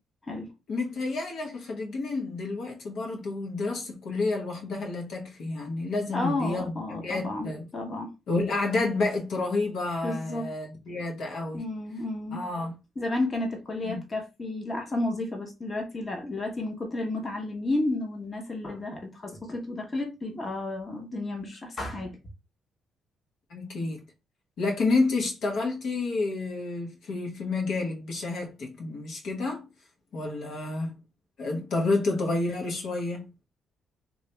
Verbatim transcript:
حلو. متهيأ لك الخريجين دلوقتي برضو دراسة الكلية لوحدها لا تكفي، يعني لازم اه بياخدوا اه حاجات، طبعا طبعا. والأعداد بقت رهيبة بالظبط. زيادة قوي. مم، مم. اه زمان كانت الكلية تكفي لأحسن وظيفة، بس دلوقتي لا، دلوقتي من كتر المتعلمين والناس اللي ده اتخصصت ودخلت بيبقى الدنيا مش أحسن حاجة. أكيد. لكن انت اشتغلتي في في مجالك بشهادتك مش كده، ولا اضطريتي تغيري شوية؟